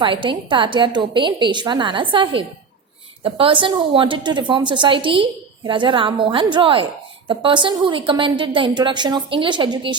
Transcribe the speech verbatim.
fighting Tatya Tope and Peshwa Nana Sahib. The person who wanted to reform society, Raja Ram Mohan Roy. The person who recommended the introduction of English education